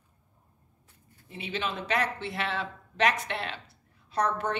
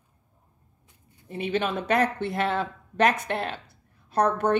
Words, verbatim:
And even on the back, we have backstabbed, heartbreak.